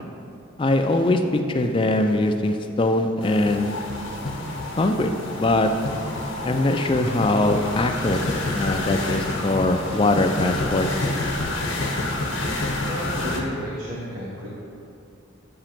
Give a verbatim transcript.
I always picture them using stone and concrete, but I'm not sure how accurate uh, that is for water transport.